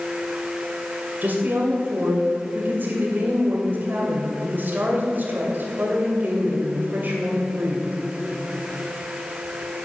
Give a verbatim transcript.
Just beyond the fort, we could see the Dane woman's cabin, with the stars and stripes fluttering gaily in the French north breeze.